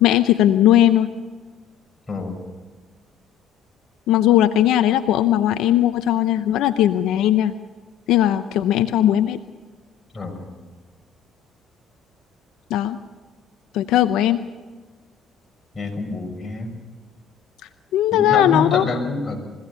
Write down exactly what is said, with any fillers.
Mẹ em chỉ cần nuôi em thôi. Ừ. Mặc dù là cái nhà đấy là của ông bà ngoại em mua cho nha, vẫn là tiền của nhà em nha, nhưng mà kiểu mẹ em cho bố em hết. Ừ. Đó, tuổi thơ của em. Nghe cũng buồn nghe. Ừ, thật Cũng ra là nóng, nó tất cả cũng thật.